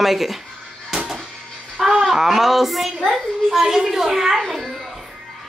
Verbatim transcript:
Make it. Oh, almost. Let's be, uh, you can do it.